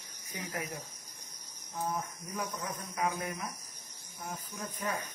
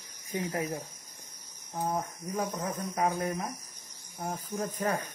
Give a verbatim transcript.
sanitiser जिल्ला प्रशासन कार्यालयमा सुरक्षा